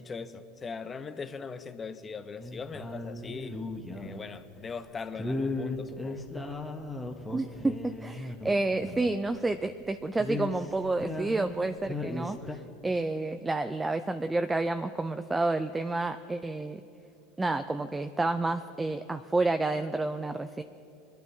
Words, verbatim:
Dicho eso, o sea, realmente yo no me siento vencido, pero si vos me notás así, eh, bueno, debo estarlo en algún punto, supongo. Eh, sí, no sé, te, te escuché así como un poco decidido, puede ser que no. Eh, la, la vez anterior que habíamos conversado del tema, eh, nada, como que estabas más eh, afuera que adentro de una residencia.